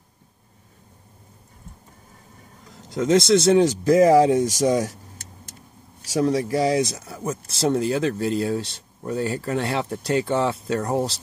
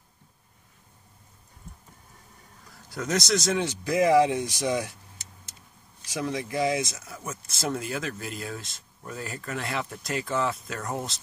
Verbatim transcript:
So this isn't as bad as uh, some of the guys with some of the other videos where they're going to have to take off their whole